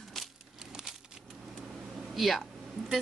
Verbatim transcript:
Yeah. This